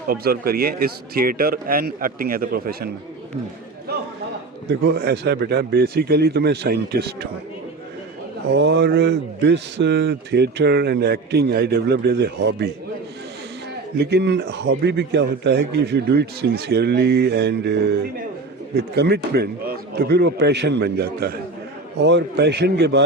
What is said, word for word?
Observe करिए इस theatre and acting as a profession में? देखो ऐसा है बेटा, बेसिकली तो मैं साइंटिस्ट हूँ और this theatre and acting I developed as a hobby. लेकिन हॉबी भी क्या होता है कि if you do it sincerely and with commitment तो फिर वो पैशन बन जाता है, और पैशन के बाद